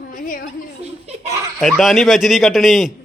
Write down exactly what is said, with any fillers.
ਐਦਾਂ ਨਹੀਂ ਵਿੱਚ ਦੀ ਕੱਟਣੀ।